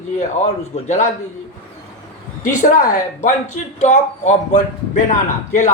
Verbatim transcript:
लीजिए और उसको जला दीजिए। तीसरा है बंची टॉप ऑफ बनाना, केला।